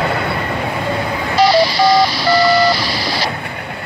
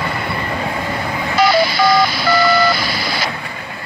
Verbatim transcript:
(no speech)